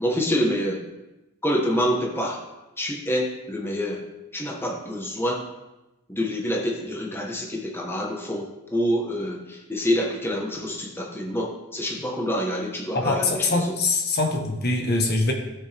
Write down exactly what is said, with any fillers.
Mon fils, tu es le meilleur. Quand ne te manque pas, tu es le meilleur. Tu n'as pas besoin de lever la tête et de regarder ce que tes camarades font pour euh, essayer d'appliquer la même chose sur ta vie. Non, c'est chez toi qu'on doit regarder. Tu dois... Papa, sans, sans te couper, euh, je vais